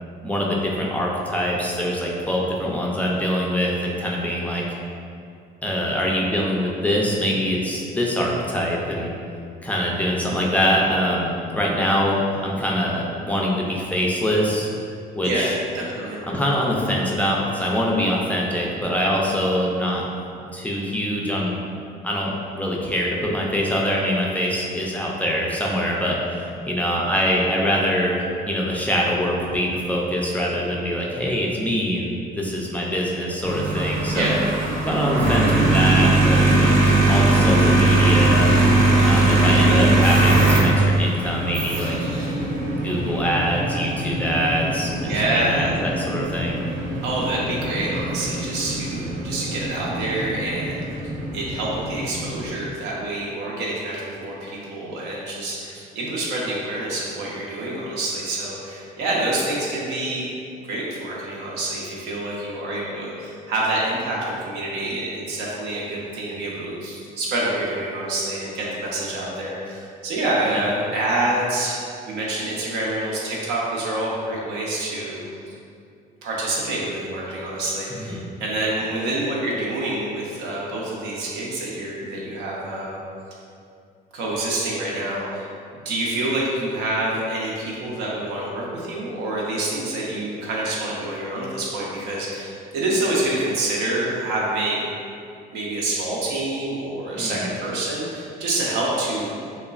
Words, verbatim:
one of the different archetypes. There's like twelve different ones I'm dealing with and kind of being like, uh, are you dealing with this? Maybe it's this archetype and kind of doing something like that. Um, right now, I'm kind of wanting to be faceless, which I'm kind of on the fence about because I want to be authentic, but I also am not too huge on. I don't really care to put my face out there. I mean, my face is out there somewhere, but you know, I I rather you know the shadow work be the focus rather than be like, hey, it's me and this is my business sort of thing. So kind of on the fence with that. All the social media. Um, if I end up having some extra income, maybe like Google ads, YouTube ads, Yeah. ads, that sort of thing. Oh, that'd be great, honestly, just to just to get it out there and it help with the exposure. That way you are getting connected with more people and just able to spread the awareness of what you're doing, honestly. So yeah, those things can be great for marketing, honestly, if you feel like you are able to have that impact on the community. It's definitely a good thing to be able to spread what you're doing, honestly, and get the message out there. So yeah, uh, ads, we mentioned Instagram Reels, TikTok, those are all great ways to participate within marketing, honestly. Mhm. And then within what you're doing with uh, both of these gigs that you're that you have uh, coexisting right now, do you feel like you have any people that would want to work with you, or are these things that you kind of just want to do on your own at this point? Because it is always good to consider having maybe a small team or a second Mhm. person just to help to